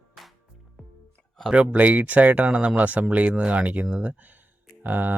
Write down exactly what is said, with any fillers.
ഓരോ ബ്ലേഡ്സ് ആയിട്ടാണ് നമ്മൾ അസംബിൾ ചെയ്യുന്നത് കാണിക്കുന്നത്.